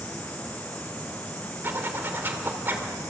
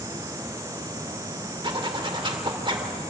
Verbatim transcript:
(no speech)